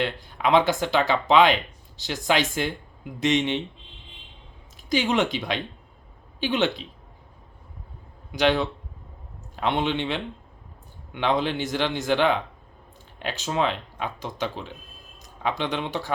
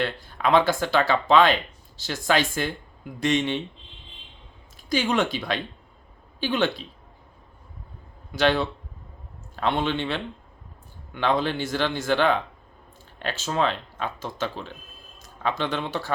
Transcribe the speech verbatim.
আমার কাছে টাকা পায়, সে চাইছে দেই নেই, কিন্তু এগুলো কি ভাই, এগুলো কি? যাই হোক, আমলে নেবেন, না হলে নিজেরা নিজেরা একসময় আত্মহত্যা করেন। আপনাদের মতো